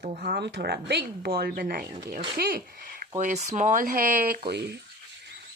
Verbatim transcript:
तो हम थोड़ा बिग बॉल बनाएंगे। ओके, कोई स्मॉल है, कोई